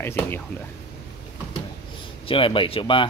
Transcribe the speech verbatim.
Cái gì nhiều nữa. Chiếc này bảy triệu ba.